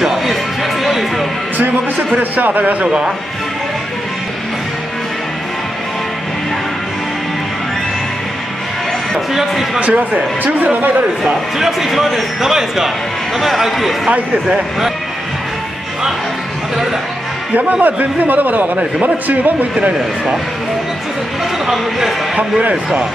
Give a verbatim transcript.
注目してプレッシャー与えましょうか。中学生一番中学生中学生の名前誰ですか。中学生一番です。名前ですか。名前愛希です。愛希ですね。あ、当てられた。いやまあまあ全然まだまだわかんないですよ。まだ中盤もいってないじゃないですか。今ちょっと半分ぐらいですかね。半分ぐらいですか。